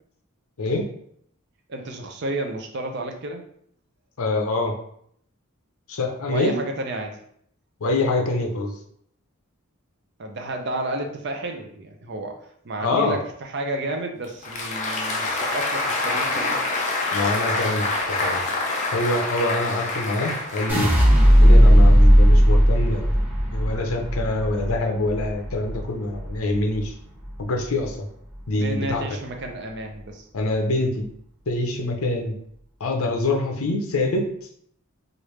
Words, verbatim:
ايه؟ انت شخصيا مشترط عليك كده؟ اه آه. شقة واي حاجه ايه؟ تانية عادي؟ واي حاجة تانية بلس. طب ده ده على الاقل اتفاق حلو يعني، هو معلي لك اه، في حاجه جامد بس م- مش ساقط لك الشريط ده. ما انا فاهم فاهم. هو هو انا قعدت معاه قال لي قال لي انا ما- ده مش مهتم ولا شبكة ولا ذهب ولا الكلام ده كله، ما يهمنيش، ما فكرش فيه اصلا، دي لانها تعيش في بتاعتك. مكان امان بس. انا بنتي تعيش في مكان اقدر ازورها فيه ثابت،